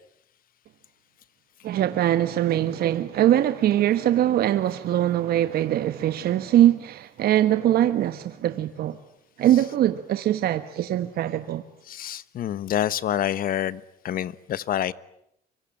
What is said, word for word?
Japan is amazing. I went a few years ago and was blown away by the efficiency and the politeness of the people. And the food, as you said, is incredible. Hmm, that's what I heard. I mean, that's what I